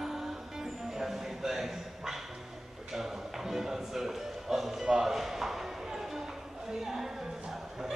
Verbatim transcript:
Kathleen, thanks for coming. That's so on the spot.